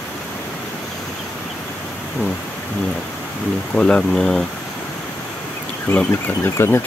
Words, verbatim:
Oh, lihat ini kolamnya, kolam ikan ikannya